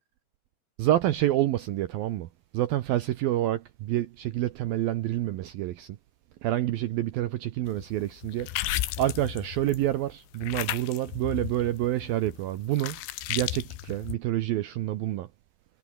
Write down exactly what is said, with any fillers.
Zaten şey olmasın diye, tamam mı? Zaten felsefi olarak bir şekilde temellendirilmemesi gereksin. Herhangi bir şekilde bir tarafa çekilmemesi gereksin diye. Arkadaşlar şöyle bir yer var. Bunlar buradalar. Böyle böyle böyle şeyler yapıyorlar. Bunu gerçeklikle, mitolojiyle, şunla bununla